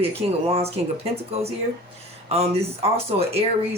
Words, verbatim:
A King of Wands, King of Pentacles here. Um, this is also an Aries